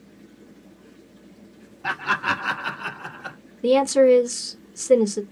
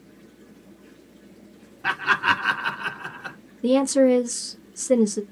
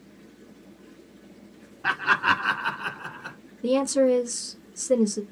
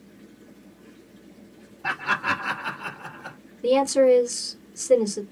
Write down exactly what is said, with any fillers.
The answer is cynicism.